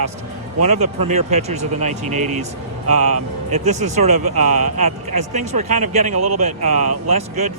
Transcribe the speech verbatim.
One of the premier pitchers of the nineteen eighties. Um, if this is sort of, uh, at, as things were kind of getting a little bit uh, less good